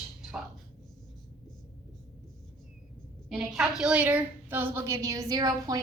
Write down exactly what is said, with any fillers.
twelve. In a calculator, those will give you zero point